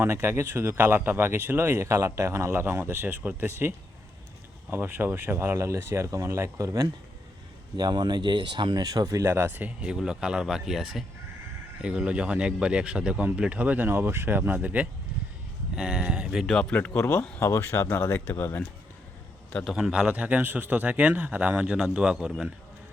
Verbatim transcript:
অনেক আগে শুধু কালারটা বাকি ছিল, এই যে কালারটা এখন আল্লাহর রহমতে শেষ করতেছি। অবশ্যই অবশ্যই ভালো লাগলে শেয়ার কমেন্ট লাইক করবেন। যেমন এই যে সামনে শো পিলার আছে, এগুলো কালার বাকি আছে, এগুলো যখন একবারে একসাথে কমপ্লিট হবে তখন অবশ্যই আপনাদেরকে ভিডিও আপলোড করব, অবশ্যই আপনারা দেখতে পাবেন। ততক্ষণ ভালো থাকেন, সুস্থ থাকেন, আর আমার জন্য দোয়া করবেন।